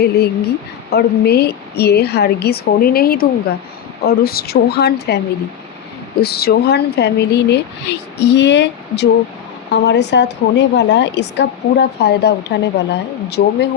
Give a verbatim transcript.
लेंगी और मैं ये हरगिज़ होने नहीं दूंगा। और उस चौहान फैमिली उस चौहान फैमिली ने ये जो हमारे साथ होने वाला है इसका पूरा फ़ायदा उठाने वाला है। जो मैं